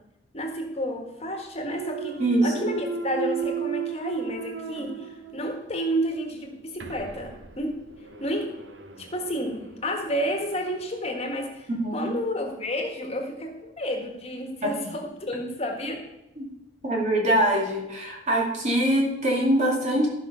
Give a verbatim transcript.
Nasce com faixa, né? Só que aqui na minha cidade, eu não sei como é que é aí, mas aqui não tem muita gente de bicicleta. No, tipo assim, às vezes a gente vê, né? Mas uhum. quando eu vejo, eu fico com medo de ser assaltante, sabia? É verdade. Aqui tem bastante